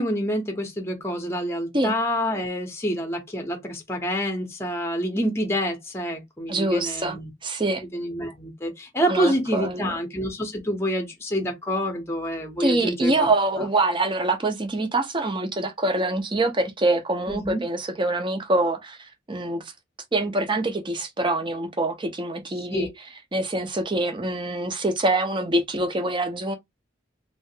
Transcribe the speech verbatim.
vengono in mente queste due cose, la Sì. lealtà e sì, la la chia la trasparenza, l'i limpidezza, ecco, mi mi viene Giusto, mi sì. viene in mente. E la Sono positività d'accordo. anche, non so se tu vuoi aggiu sei d'accordo e vuoi Sì, aggiungere io qualcosa uguale. Allora, la positività sono molto d'accordo anch'io, perché comunque Mh-mh. penso che un amico, mhmm, s sia importante che ti sproni un po', che ti Sì. motivi, nel senso che, mhmm, se c'è un obiettivo che vuoi raggiun